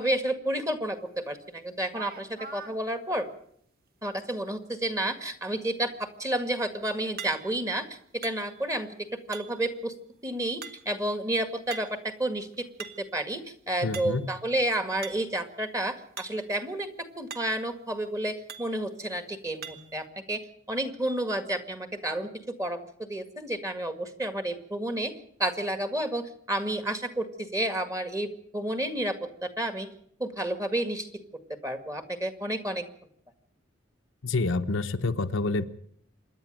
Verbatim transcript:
আমি আসলে পরিকল্পনা করতে পারছি না। কিন্তু এখন আপনার সাথে কথা বলার পর আমার কাছে মনে হচ্ছে যে না, আমি যেটা ভাবছিলাম যে হয়তোবা আমি যাবোই না, সেটা না করে আমি যদি একটা ভালোভাবে প্রস্তুতি নেই এবং নিরাপত্তার ব্যাপারটাকেও নিশ্চিত করতে পারি, অ্যা হুম, তো হুম। তাহলে আমার এই যাত্রাটা আসলে তেমন একটা খুব ভয়ানক হবে বলে মনে হচ্ছে না ঠিক এই মুহূর্তে। আপনাকে অনেক ধন্যবাদ যে আপনি আমাকে দারুণ কিছু পরামর্শ দিয়েছেন, যেটা আমি অবশ্যই আমার এই ভ্রমণে কাজে লাগাবো এবং আমি আশা করছি যে আমার এই ভ্রমণের নিরাপত্তাটা আমি খুব ভালোভাবেই নিশ্চিত করতে পারবো। আপনাকে অনেক, অনেক ধন্যবাদ। জি, আপনার সাথেও কথা বলে